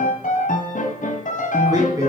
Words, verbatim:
Qui